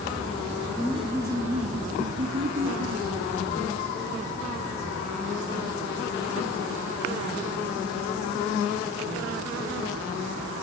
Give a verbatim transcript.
(no speech)